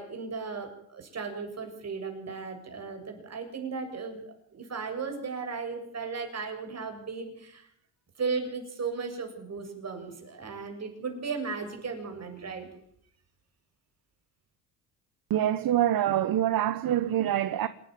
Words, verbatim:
in the struggle for freedom that, uh, that I think that uh, if I was there, I felt like I would have been filled with so much of goosebumps, and it would be a magical moment, right? Yes, you are uh, you are absolutely right.